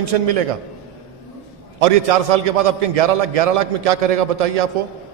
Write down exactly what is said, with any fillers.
Pension मिलेगा। और ये चार साल के बाद आपके ग्यारह लाख ग्यारह लाख में क्या करेगा बताइए आपको।